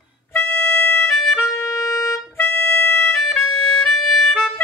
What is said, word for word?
(no speech)